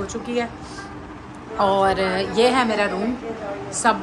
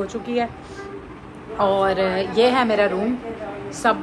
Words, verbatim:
हो चुकी है। और ये है मेरा रूम, सब